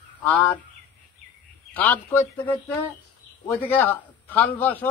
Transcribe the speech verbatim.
আর কাজ করতে করতে ওইদিকে থাল বাসন